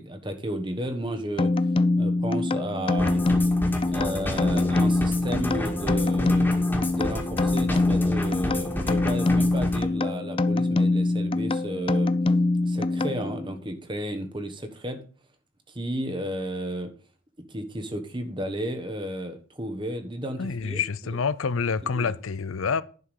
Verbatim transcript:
Attaquer au dealer, moi je euh, pense à euh, un système de, de renforcer, en fait, euh, je ne vais même pas dire la, la police, mais les services euh, secrets, hein, donc créer une police secrète qui, euh, qui, qui s'occupe d'aller euh, trouver, Oui, d'identifier. justement, comme, le, comme la T E A